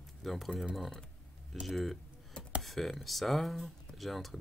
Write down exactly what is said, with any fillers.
Donc, premièrement, je ferme ça. J'entre